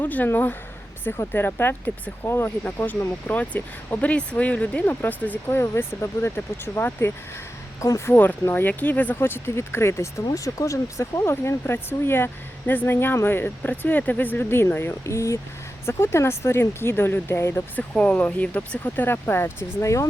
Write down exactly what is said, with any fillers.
Суджено психотерапевти, психологи на кожному кроці. Оберіть свою людину, просто з якою ви себе будете почувати комфортно, якій ви захочете відкритись. Тому що кожен психолог, він працює не знаннями, працюєте ви з людиною. І заходьте на сторінки до людей, до психологів, до психотерапевтів, знайомтеся.